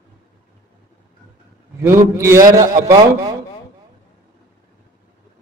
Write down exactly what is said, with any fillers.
You care about